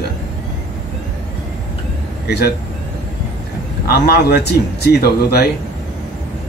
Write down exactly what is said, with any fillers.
其實阿貓到底知唔知道到底